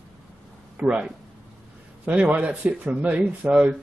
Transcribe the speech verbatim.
great. So anyway, that's it from me. So